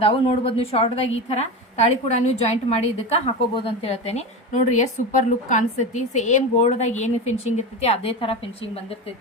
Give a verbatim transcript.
ನಾವು ನೋಡ್ಬೋದು ನೀವು ಶಾರ್ಟ್ದಾಗ ಈ ತರ ತಾಳಿ ಕೂಡ ನೀವು ಜಾಯಿಂಟ್ ಮಾಡಿ ಇದಕ್ಕೆ ಹಾಕೋಬಹುದು ಅಂತ ಹೇಳ್ತೇನೆ. ನೋಡ್ರಿ ಎಷ್ಟು ಸೂಪರ್ ಲುಕ್ ಕಾಣಿಸ್ತೈತಿ. ಸೇಮ್ ಗೋಲ್ಡ್ದಾಗ ಏನು ಫಿನಿಶಿಂಗ್ ಇರ್ತೈತಿ ಅದೇ ತರ ಫಿನಿಶಿಂಗ್ ಬಂದಿರ್ತೈತಿ.